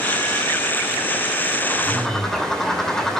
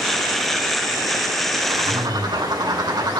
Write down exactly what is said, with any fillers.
(no speech)